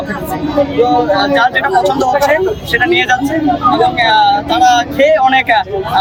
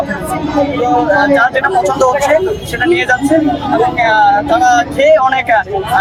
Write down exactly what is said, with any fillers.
যার যেটা পছন্দ হচ্ছে সেটা নিয়ে যাচ্ছে এবং তারা খেয়ে অনেক